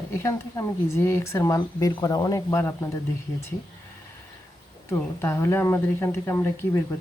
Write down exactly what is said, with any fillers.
এখান থেকে আমি কি যে এক্সের মান বের করা অনেকবার আপনাদের দেখিয়েছি। তো তাহলে আমাদের এখান থেকে আমরা কি বের করতে